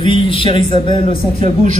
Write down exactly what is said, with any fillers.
Oui, chère Isabelle Santiago, je